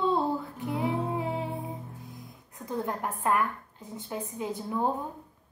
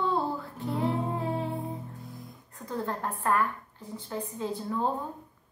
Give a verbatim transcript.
Porque isso tudo vai passar, a gente vai se ver de novo